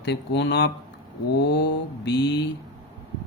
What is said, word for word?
অতএব কোণ of O B